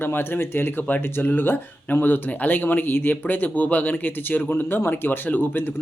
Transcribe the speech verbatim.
మాత్రమే తేలికపాటి జల్లులుగా నమోదవుతున్నాయి. అలాగే మనకి ఇది ఎప్పుడైతే భూభాగానికి అయితే చేరుకుంటుందో మనకి వర్షాలు ఊపేందుకు